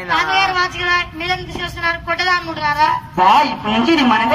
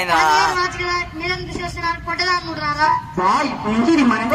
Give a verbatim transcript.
కొట్టదా అనుకుంటున్నారా? ఇప్పుడు నుంచి నీ మన